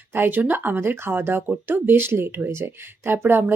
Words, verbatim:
তাই জন্য আমাদের খাওয়া দাওয়া করতেও বেশ লেট হয়ে যায়। তারপরে আমরা